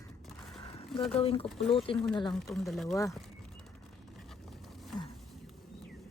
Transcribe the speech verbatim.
Gagawin ko, pulutin ko na lang itong dalawa.